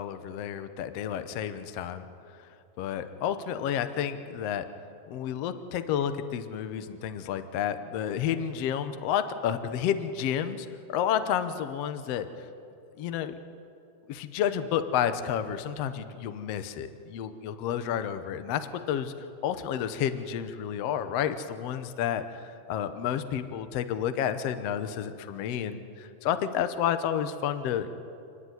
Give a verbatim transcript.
over there with that daylight savings time. But ultimately, I think that when we look, take a look at these movies and things like that, the hidden gems, a lot, uh, the hidden gems are a lot of times the ones that, you know, if you judge a book by its cover, sometimes you, you'll miss it. You'll you'll gloze right over it, and that's what those ultimately those hidden gems really are, right? It's the ones that uh, most people take a look at and say, "No, this isn't for me." And so I think that's why it's always fun to